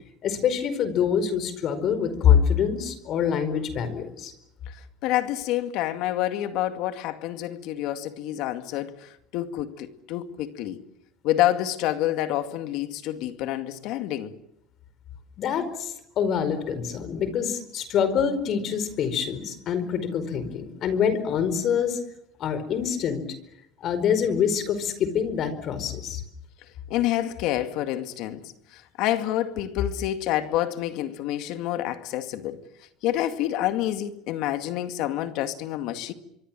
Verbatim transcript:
especially for those who struggle with confidence or language barriers. But at the same time, I worry about what happens when curiosity is answered too quickly, too quickly, without the struggle that often leads to deeper understanding. That's a valid concern because struggle teaches patience and critical thinking. And when answers are instant, uh, there's a risk of skipping that process. In healthcare, for instance, I've heard people say chatbots make information more accessible. Yet I feel uneasy imagining someone trusting a machine.